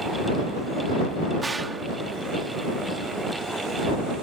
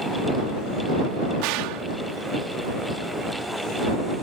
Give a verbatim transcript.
(no speech)